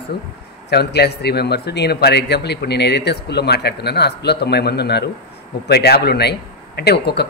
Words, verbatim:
Seventh class three members. నేను for example ఇప్పుడు నేను ఏదైతే స్కూల్లో మాట్లాడుతున్నానో ఆ స్కూల్లో తొంభై మంది ఉన్నారు, ముప్పై ట్యాబ్లు ఉన్నాయి. అంటే ఒక్కొక్క